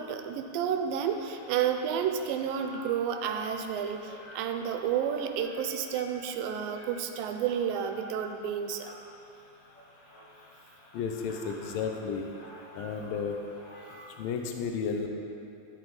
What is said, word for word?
Without them, uh, plants cannot grow as well, and the whole ecosystem sh- uh, could struggle uh, without beings. Yes, yes, exactly. And uh, it makes me real